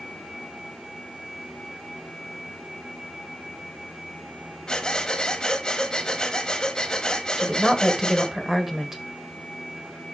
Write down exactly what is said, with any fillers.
She did not like to give up her argument.